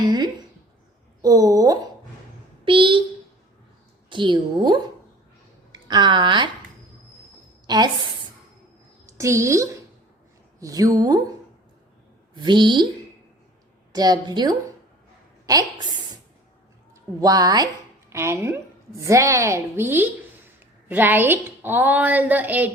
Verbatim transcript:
N O P Q R S T U V W X Y and Z. We write all the eight